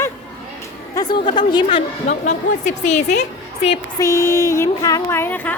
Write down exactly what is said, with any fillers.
ถ้าสู้ก็ต้องยิ้มอันลองลองพูดสิบสี่สิสิบสี่ยิ้มค้างไว้นะคะ